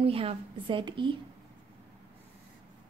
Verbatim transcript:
We have Z E,